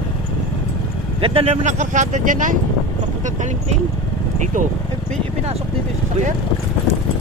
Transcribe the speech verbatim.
Ganda naman ang karsada dyan ay. Papuntang Talingting. Dito. Ipinasok dito yung sasakyan?